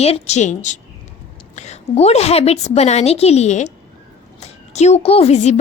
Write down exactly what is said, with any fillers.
Fear change. Good habits बनाने के लिए क्यू को विजिबल